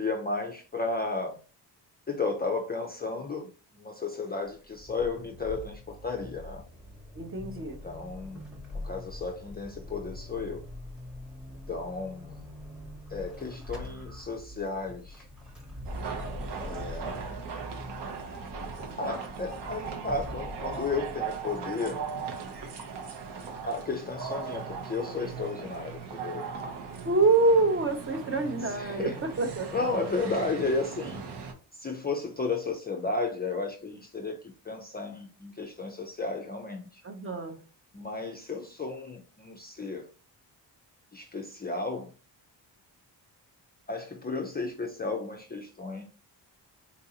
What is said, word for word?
ia mais pra então, eu estava pensando numa sociedade que só eu me teletransportaria, né. Entendi. Então, no caso, só quem tem esse poder sou eu. Então, eh, questões sociais, eh, até aí tá, quan quando eu tenho poder, a questão é só minha, porque eu sou extraordinário, entendeu? Uh, eu sou extraordinário. Não, é verdade. Aí, assim, se fosse toda a sociedade, aí eu acho que a gente teria que pensar em em questões sociais, realmente. Aham. Mas se eu sou um um ser especial, acho que por eu ser especial, algumas questões